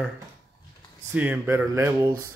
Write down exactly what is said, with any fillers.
seeing better levels.